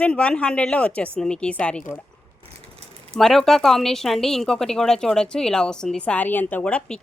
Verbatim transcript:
One హండ్రెడ్లో వచ్చేస్తుంది మీకు ఈ శారీ కూడా. మరొక కాంబినేషన్ అండి, ఇంకొకటి కూడా చూడొచ్చు. ఇలా వస్తుంది శారీ అంతా కూడా పిక్